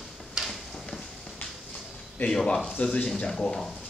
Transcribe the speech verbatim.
哎、欸，有吧？这之前讲过哈。